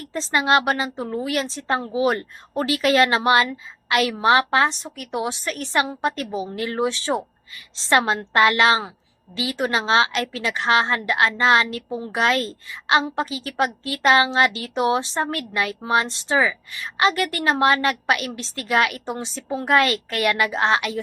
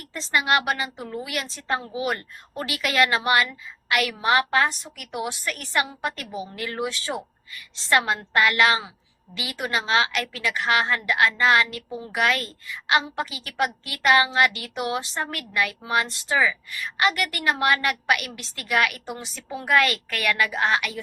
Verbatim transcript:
Ligtas na nga ba ng tuluyan si Tanggol o di kaya naman ay mapasok ito sa isang patibong ni Lucio? Samantalang dito na nga ay pinaghahandaan na ni Punggay ang pakikipagkita nga dito sa Midnight Monster. Agad din naman nagpaimbestiga itong si Punggay kaya nag-aayos